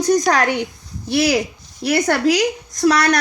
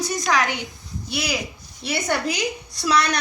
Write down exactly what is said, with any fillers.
सी सारी, ये ये सभी समानार्थक